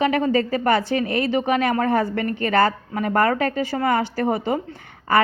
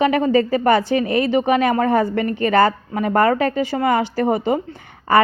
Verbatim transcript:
দোকানটা এখন দেখতে পাচ্ছেন, এই দোকানে আমার হাজব্যান্ডকে রাত মানে বারোটা একটার সময় আসতে হতো। আর